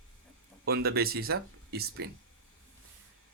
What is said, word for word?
on the basis of spin.